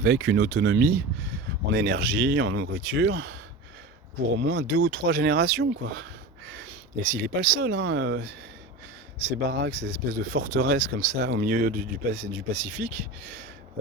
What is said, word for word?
avec une autonomie en énergie, en nourriture, pour au moins deux ou trois générations, quoi. Et s'il n'est pas le seul, hein, euh, ces baraques, ces espèces de forteresses comme ça au milieu du, du, du Pacifique,